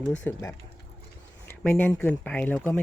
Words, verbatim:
รู้สึกแบบไม่แน่นเกินไปแล้วก็ไม่